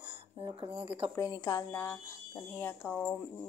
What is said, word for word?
लकड़ियाँ के कपड़े निकालना, कन्हैया का वो